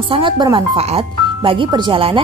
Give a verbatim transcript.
sangat bermanfaat bagi perjalanan